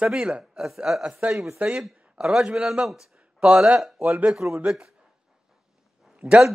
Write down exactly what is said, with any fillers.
سبيلا، الثيب الثيب الرجم من الموت. قال والبكر بالبكر جلد